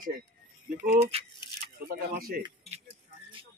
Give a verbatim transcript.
দীপু কোথাটা মাসে